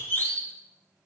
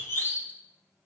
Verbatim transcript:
(no speech)